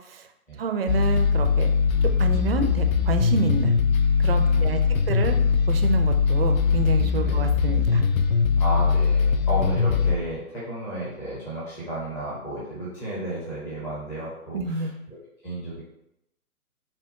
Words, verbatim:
네. 처음에는 그렇게 좀 아니면 대 관심 있는 그런 분야의 책들을 보시는 것도 굉장히 좋을 것 같습니다. 아 네. 어 오늘 이렇게 퇴근 후에 이제 저녁 시간이나 뭐 이제 루틴에 대해서 얘기해 봤는데요. 또 네네. 이렇게 개인적인